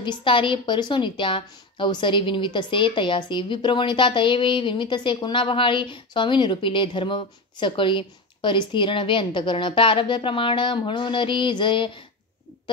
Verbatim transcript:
विस्तारी परिसोनित्या अवसरी विन्वितसे तयासी विप्रवणिता तयेवेळी विन्वितसे कुन्हाबहाळी स्वामी निरूपिले धर्म सकळी परिस्थिर नव्हे अंतकरण प्रारब्ध प्रमाण म्हणून री जय